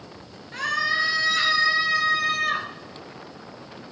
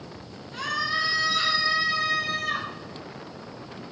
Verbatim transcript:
(no speech)